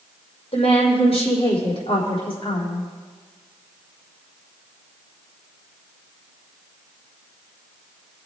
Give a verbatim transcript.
The man whom she hated offered his arm.